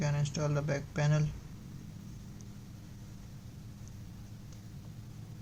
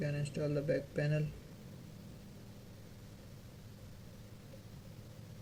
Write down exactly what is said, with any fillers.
can install the back panel.